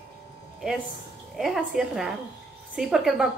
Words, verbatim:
Es, es así, es raro. Sí, porque el vapor